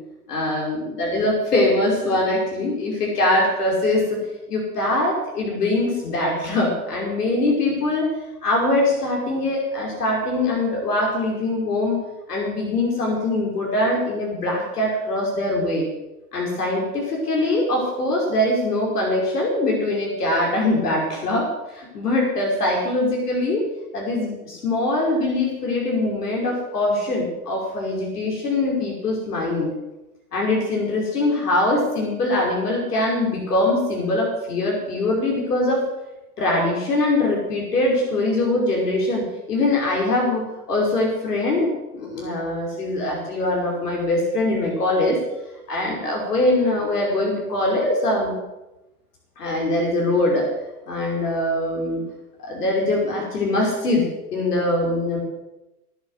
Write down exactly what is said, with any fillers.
Um, that is a famous one actually. If a cat crosses your path, it brings bad luck, and many people avoid starting a uh, starting and walk leaving home and beginning something important in a black cat cross their way. And scientifically, of course, there is no connection between a cat and bad luck, but uh, psychologically, that is small belief create a moment of caution, of hesitation in people's mind. And it's interesting how a simple animal can become symbol of fear purely because of tradition and repeated stories over generation. Even I have also a friend, uh, she's actually one of my best friend in my college, and uh, when uh, we are going to college, um, and there is a road, and um, there is a actually masjid in the